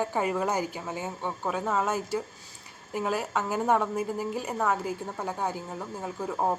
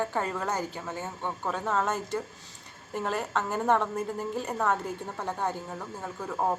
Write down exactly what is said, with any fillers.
കഴിവുകളായിരിക്കാം, അല്ലെങ്കിൽ കുറേ നാളായിട്ട് നിങ്ങൾ അങ്ങനെ നടന്നിരുന്നെങ്കിൽ എന്നാഗ്രഹിക്കുന്ന പല കാര്യങ്ങളിലും നിങ്ങൾക്കൊരു